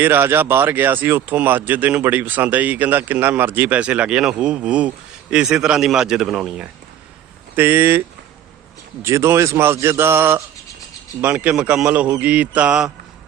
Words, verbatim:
ਇਹ ਰਾਜਾ ਬਾਹਰ ਗਿਆ ਸੀ, ਉੱਥੋਂ ਮਸਜਿਦ ਇਹਨੂੰ ਬੜੀ ਪਸੰਦ ਆਈ। ਕਹਿੰਦਾ ਕਿੰਨਾ ਮਰਜ਼ੀ ਪੈਸੇ ਲੱਗ ਜਾਣ, ਹੂ ਬੂ ਇਸੇ ਤਰ੍ਹਾਂ ਦੀ ਮਸਜਿਦ ਬਣਾਉਣੀ ਹੈ। ਤੇ ਜਦੋਂ ਇਸ ਮਸਜਿਦ ਦਾ ਬਣ ਕੇ ਮੁਕੰਮਲ ਹੋ ਗਈ ਤਾਂ